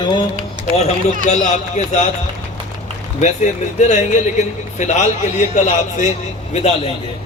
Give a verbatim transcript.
हो और हम लोग कल आपके साथ वैसे मिलते रहेंगे, लेकिन फ़िलहाल के लिए कल आपसे विदा लेंगे।